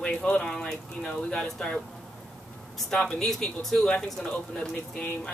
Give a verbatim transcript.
wait, hold on, like, you know, we got to start stopping these people too. I think it's going to open up Nick's game.